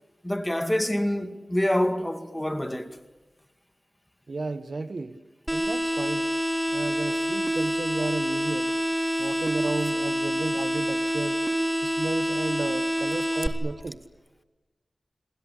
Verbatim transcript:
The cafe seemed way out of our budget. Yeah, exactly. And that's fine. Uh, the street cultures are a museum. Walking around, observing architecture, smells, and uh, colors cost nothing.